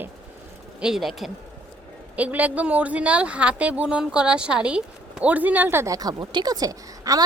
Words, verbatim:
এই যে দেখেন, এগুলো একদম অরিজিনাল হাতে বুনন করা শাড়ি। অরিজিনালটা দেখাবো, ঠিক আছে? আমার